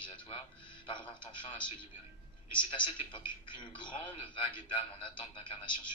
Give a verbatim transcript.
parvinrent enfin à se libérer. Et c'est à cette époque qu'une grande vague d'âmes en attente d'incarnation